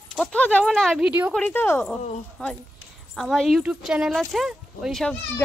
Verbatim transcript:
কোথাও যাবো না, ভিডিও করি তো, আমার ইউটিউব চ্যানেল আছে, ওই সব